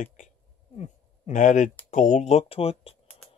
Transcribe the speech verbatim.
like matted gold look to it.